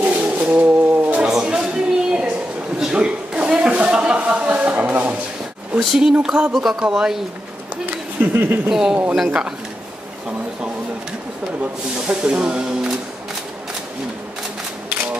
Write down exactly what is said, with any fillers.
お白いお尻のカーブが可愛い。もうなんか